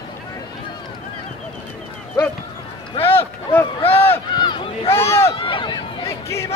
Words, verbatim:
Röp! Röp! Röp! Röp! Röp!